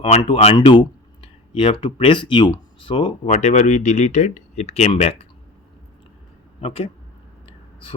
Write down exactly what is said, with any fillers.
want to undo, you have to press U. So whatever we deleted, it came back. Okay.